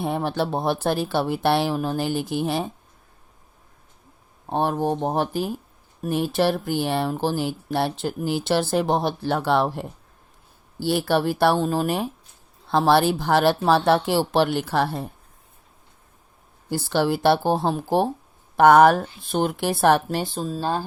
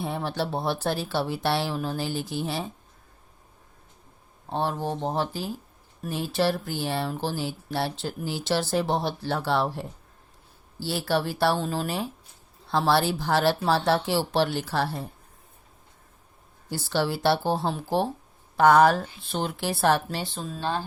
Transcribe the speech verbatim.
हैं, मतलब बहुत सारी कविताएं उन्होंने लिखी हैं और वो बहुत ही नेचर प्रिय है, उनको ने, नेचर नेचर से बहुत लगाव है। ये कविता उन्होंने हमारी भारत माता के ऊपर लिखा है। इस कविता को हमको ताल सुर के साथ में सुनना है।